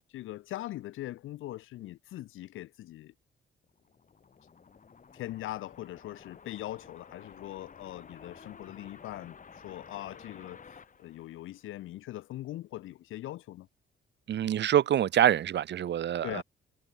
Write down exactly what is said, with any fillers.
这个家里的这些工作是你自己给自己添加的，或者说是被要求的，还是说，呃，你的生活的另一半说，啊，这个，呃，有有一些明确的分工，或者有一些要求呢？嗯，你是说跟我家人是吧？就是我的对啊。